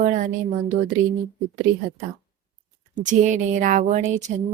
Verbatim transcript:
અને મંદોદરીની પુત્રી હતા, જેણે રાવણે જન્મ